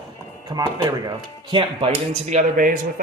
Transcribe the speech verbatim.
Come on, there we go. Can't bite into the other bays with